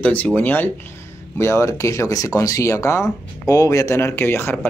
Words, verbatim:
el cigüeñal. Voy a ver qué es lo que se consigue acá. O voy a tener que viajar para